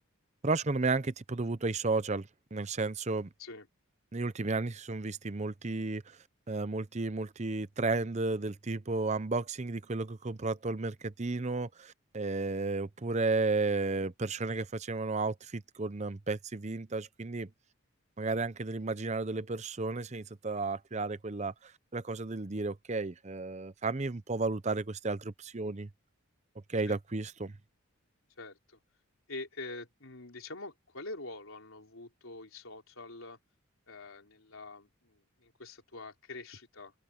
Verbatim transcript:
Però secondo me è anche tipo dovuto ai social, nel senso, Sì. negli ultimi anni si son visti molti ehm, molti molti trend del tipo unboxing di quello che ho comprato al mercatino, ehm, oppure persone che facevano outfit con pezzi vintage, quindi magari anche nell'immaginario delle persone si è iniziata a creare quella quella cosa del dire: "Okay, ehm, fammi un po' valutare queste altre opzioni, okay, d'acquisto." Certo. E, ehm, mhmm, diciamo quale ruolo hanno avuto i social, ehm, nella mhmm, in questa tua crescita?